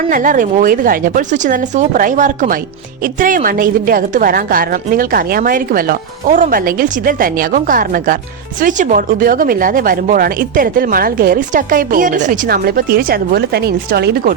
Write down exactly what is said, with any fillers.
മണ്ണെല്ലാം remove ചെയ്ത് കഴിഞ്ഞപ്പോൾ switch നല്ല സൂപ്പറായി വർക്കുമായി. ഇത്രയും മണ്ണ് ഇതിന്റെ അകത്ത് വരാൻ കാരണം നിങ്ങൾക്ക് അറിയാമായിരിക്കുമല്ലോ. ഉറുമ്പല്ലെങ്കിൽ ചിതൽ തന്നെയാകും കാരണക്കാർ. സ്വിച്ച് ബോർഡ് ഉപയോഗമില്ലാതെ വരുമ്പോഴാണ് ഇത്തരത്തിൽ മണൽ കയറി സ്റ്റക്കായി പോകുന്നത്. ഈ ഒരു സ്വിച്ച് നമ്മളിപ്പോ തിരിച്ച് അതുപോലെ തന്നെ ഇൻസ്റ്റാൾ ചെയ്ത് കൊടുക്കും.